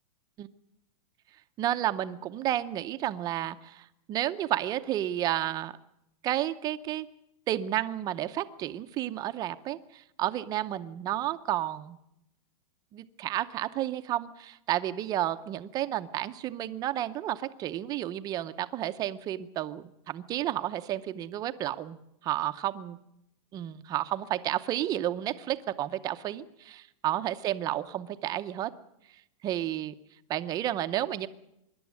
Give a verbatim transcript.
Ừm. Nên là mình cũng đang nghĩ rằng là nếu như vậy á thì, à, cái cái cái tiềm năng mà để phát triển phim ở rạp ấy, ở Việt Nam mình nó còn d khả khả thi hay không? Tại vì bây giờ những cái nền tảng streaming nó đang rất là phát triển, ví dụ như bây giờ người ta có thể xem phim từ thậm chí là họ có thể xem phim những cái web lậu, họ không ừm, họ không có phải trả phí gì luôn, Netflix là còn phải trả phí, họ có thể xem lậu không phải trả gì hết. Thì bạn nghĩ rằng là nếu mà như